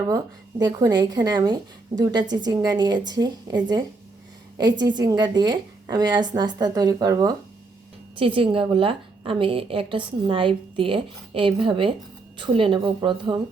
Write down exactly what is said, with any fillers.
দেখুন এইখানে আমি দুটা চিচিঙ্গা নিয়েছি। এই যে এই চিচিঙ্গা দিয়ে আমি আজ নাস্তা তৈরি করব। চিচিঙ্গাগুলা আমি একটা নাইফ দিয়ে এইভাবে ছুলে নেব প্রথম।